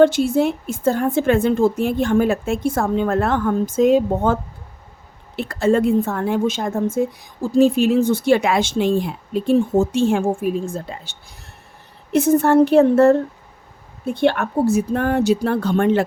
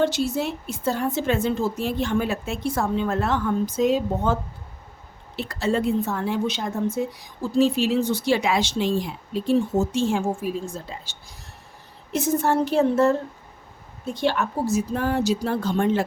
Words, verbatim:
पर चीज़ें इस तरह से प्रेज़ेंट होती हैं कि हमें लगता है कि सामने वाला हमसे बहुत एक अलग इंसान है, वो शायद हमसे उतनी फ़ीलिंग्स उसकी अटैच्ड नहीं है, लेकिन होती हैं वो फ़ीलिंग्स अटैच्ड। इस इंसान के अंदर देखिए आपको जितना जितना घमंड लगता